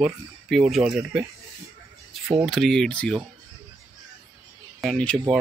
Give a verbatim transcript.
और pure georgette पे four three eight zero. नीचे बॉर्डर